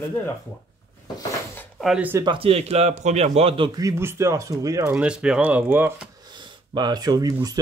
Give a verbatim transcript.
la dernière fois. Allez, c'est parti avec la première boîte. Donc huit boosters à s'ouvrir en espérant avoir bah, sur huit boosters